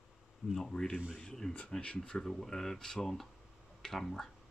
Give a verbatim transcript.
not reading the information for the uh, phone camera.